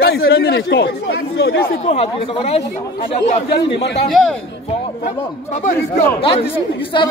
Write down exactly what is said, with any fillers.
guy is standing in court. So these people have been recognized and they are appearing in the matter for, for long. That is, you said